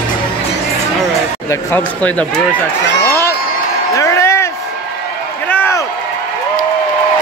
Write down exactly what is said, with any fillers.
All right, the Cubs play the Brewers at seven. Oh, there it is!